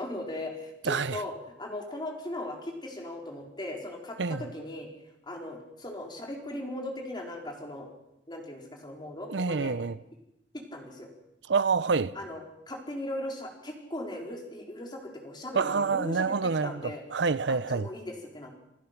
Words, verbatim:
ので、ちょっはい。とあのこの機能は切ってしまおうと思って、その買ったええ、時に、あのそのしゃべくりモード的ななんかその、なんていうんですか、そのモードええをね、ええ。い切ったんですよ。ああ、はい。あの勝手にいろいろしゃ、結構ね、うる、うるさくてこうおしゃべりがいああ、ろいろなるほど喋ってきなるほど。たんで、はいはいあ、じゃはい。あもういいですってなって。